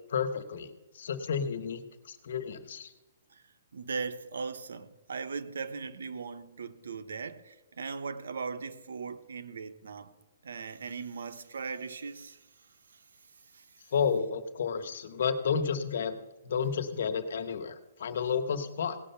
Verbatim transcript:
perfectly. Such a unique experience. That's awesome. I would definitely want to do that. And what about the food in Vietnam? Uh, any must try dishes? Pho, of course, but don't just get don't just get it anywhere. Find a local spot.